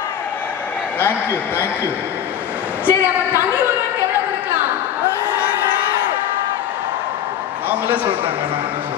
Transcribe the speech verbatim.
Thank you, thank you. சரி அப்ப தனி ஒருவனுக்கு எவ்வளவு கொடுக்கலாம்? அவங்களே சொல்றாங்க நான்